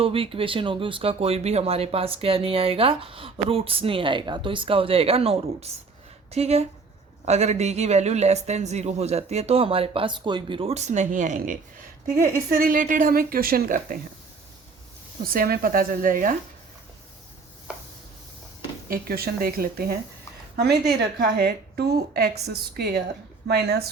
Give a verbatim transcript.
जो भी इक्वेशन होगी उसका कोई भी हमारे पास क्या नहीं आएगा, रूट्स नहीं आएगा, तो इसका हो जाएगा नो रूट्स। ठीक है, अगर डी की वैल्यू लेस देन ज़ीरो हो जाती है तो हमारे पास कोई भी रूट्स नहीं आएंगे। ठीक है, इससे रिलेटेड हम एक क्वेश्चन करते हैं, उससे हमें पता चल जाएगा। एक क्वेश्चन देख लेते हैं। हमें दे रखा है टू एक्स स्क्वेयर माइनस